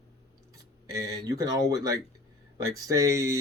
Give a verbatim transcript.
And you can always, like, like say